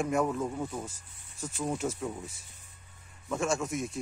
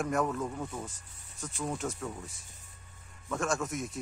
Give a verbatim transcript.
مےٚ لوگمُت اوس سُہ ژوٗنٛٹھ حظ پیوٚو ؤسۍ مگر اگر تُہۍ یقیٖن